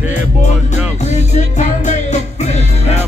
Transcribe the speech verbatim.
Headboard, yo.